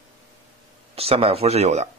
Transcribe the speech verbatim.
三百伏是有的。